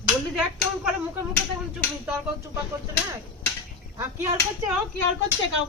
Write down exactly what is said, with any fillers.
বললি দেখ কেমন করে মুখে মুখে তখন চুপ তর্ক চুপা করছে না আর কি আর করছে ও কি আর করছে